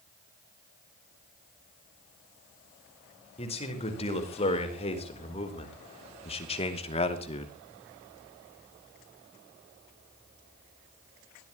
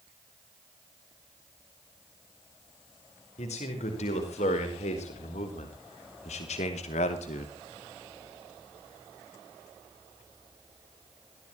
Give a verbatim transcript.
He'd seen a good deal of flurry and haste in her movement, and she changed her attitude.